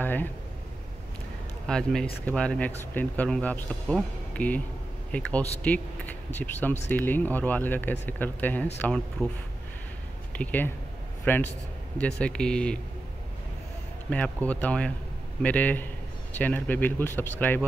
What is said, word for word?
है। आज मैं इसके बारे में एक्सप्लेन करूंगा आप सबको कि एकॉस्टिक जिप्सम सीलिंग और वॉल का कैसे करते हैं साउंड प्रूफ। ठीक है फ्रेंड्स, जैसे कि मैं आपको बताऊं, मेरे चैनल पे बिल्कुल सब्सक्राइबर